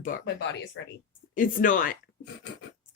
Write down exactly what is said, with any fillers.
book. My body is ready. It's not.